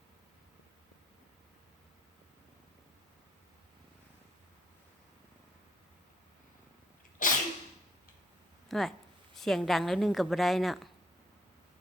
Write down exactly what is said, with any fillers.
เสียงดังแล้วนึ่งกับบ่ได้เนาะ